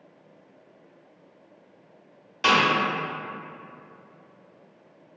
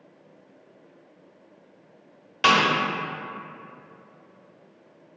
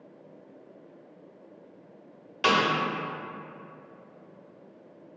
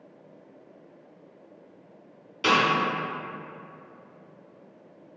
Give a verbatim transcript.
(no speech)